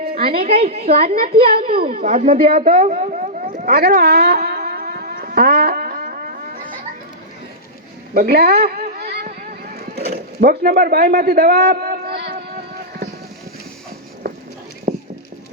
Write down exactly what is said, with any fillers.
આને કઈ સ્વાદ નથી આવતું. સ્વાદ નથી આવતો? આ કરો આ આ બગલા બોક્સ નંબર બાવીસ માંથી દવા